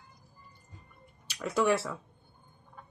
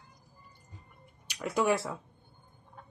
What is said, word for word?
Ito guys, oh.